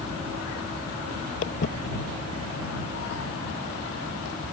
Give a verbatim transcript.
(no speech)